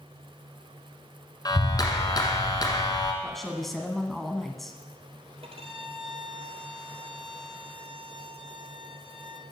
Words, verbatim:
What shall be said among all knights?